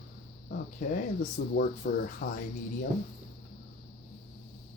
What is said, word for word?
Okay, this would work for high, medium.